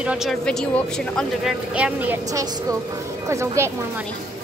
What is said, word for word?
Roger video option underground Ernie at Tesco because I'll get more money.